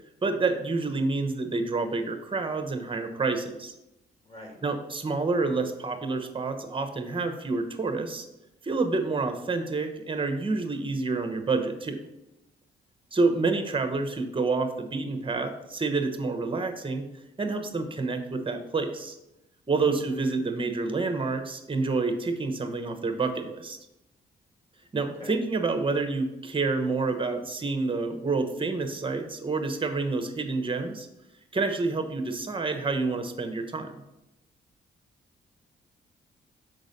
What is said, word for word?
but that usually means that they draw bigger crowds and higher prices. Right. Now, smaller or less popular spots often have fewer tourists, feel a bit more authentic, and are usually easier on your budget too. So many travelers who go off the beaten path say that it's more relaxing and helps them connect with that place, while those who visit the major landmarks enjoy ticking something off their bucket list. Now, okay. thinking about whether you care more about seeing the world-famous sites or discovering those hidden gems can actually help you decide how you want to spend your time.